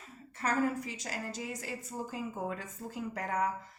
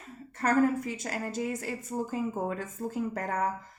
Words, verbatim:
current and future energies, it's looking good. It's looking better.